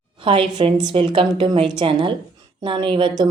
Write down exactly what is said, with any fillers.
Hi friends, welcome to my channel. ನಾನು ಇವತ್ತು